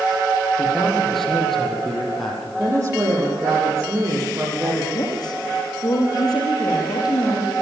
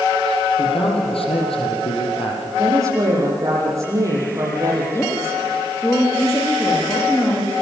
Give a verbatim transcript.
Betul, dan it's where what God is saying from what is written will easily be leveled no matter